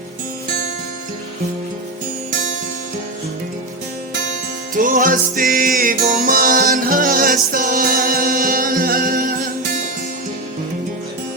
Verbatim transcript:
تو هستی و من هستم،